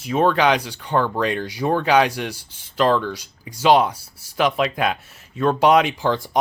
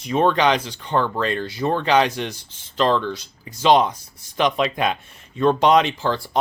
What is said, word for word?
your guys' carburetors, your guys' starters, exhaust, stuff like that, your body parts,